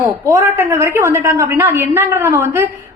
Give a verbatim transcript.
போராட்டங்கள் வரைக்கும் வந்துட்டாங்க அப்படின்னா அது என்னங்கறத நம்ம வந்து